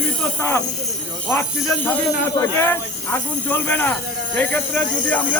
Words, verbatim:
তাপ অক্সিজেন যদি না থাকে আগুন জ্বলবে না। সেক্ষেত্রে যদি আমরা